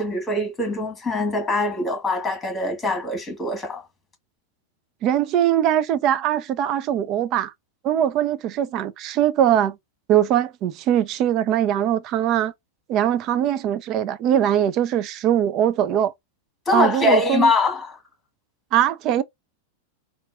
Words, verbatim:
比如说一顿中餐在巴黎的话，大概的价格是多少？人均应该是在二十到二十五欧吧。如果说你只是想吃一个，比如说你去吃一个什么羊肉汤啊、羊肉汤面什么之类的，一碗也就是十五欧左右。这么便宜吗？啊，便宜。